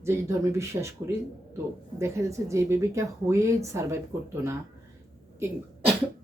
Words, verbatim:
যে এই ধর্মে বিশ্বাস করি। তো দেখা যাচ্ছে যে বেবিটা হয়ে সারভাইভ করতো না,